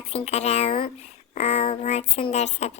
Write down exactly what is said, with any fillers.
unboxing कर रहा हूँ और बहुत सुंदर सा